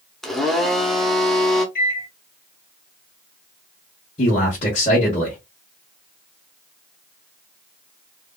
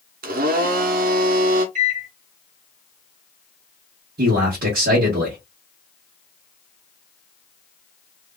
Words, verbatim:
He laughed excitedly.